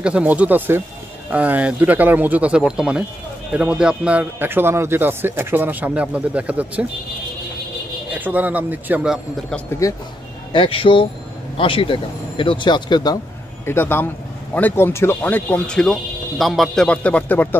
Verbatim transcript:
কাছে মজুদ আছে দুইটা কালার মজুদ আছে বর্তমানে। এটার মধ্যে আপনার একশো দানার যেটা আছে একশো দানার সামনে আপনাদের দেখা যাচ্ছে একশো দানার দাম নিচ্ছি আমরা আপনাদের কাছ থেকে একশো আশি টাকা। এটা হচ্ছে আজকের দাম। এটা দাম অনেক কম ছিল অনেক কম ছিল দাম বাড়তে বাড়তে বাড়তে বাড়তে